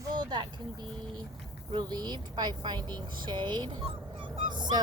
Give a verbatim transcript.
That can be relieved by finding shade. So